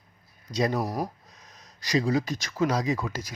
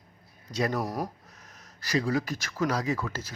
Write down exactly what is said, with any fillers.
যেন সেগুলো কিছুক্ষণ আগে ঘটেছিল।